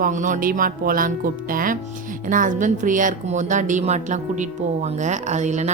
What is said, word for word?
வாங்கணும், டிமார்ட் போகலான்னு கூப்பிட்டேன். ஏன்னா ஹஸ்பண்ட் ஃப்ரீயாக இருக்கும்போது தான் டிமார்ட்லாம் கூட்டிகிட்டு போவாங்க. அது இல்லைன்னா